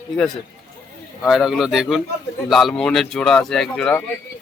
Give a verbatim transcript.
ঠিক আছে। পায়রাগুলো দেখুন, লালমোহনের জোড়া আছে এক জোড়া।